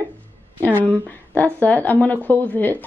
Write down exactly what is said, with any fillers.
Um, that's that. I'm gonna close it.